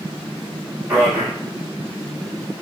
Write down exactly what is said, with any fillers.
Roger.